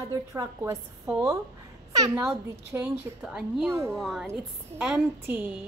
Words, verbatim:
Other truck was full, so now they changed it to a new one. It's empty.